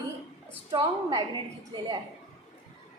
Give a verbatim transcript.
मी strong magnet घेतलेले आहे.